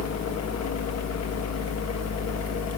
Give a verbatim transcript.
(no speech)